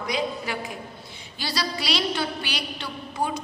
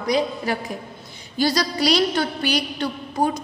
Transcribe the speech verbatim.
पे रखें। Use a clean toothpick to put